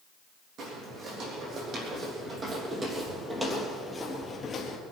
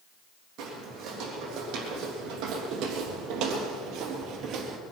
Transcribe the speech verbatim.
(no speech)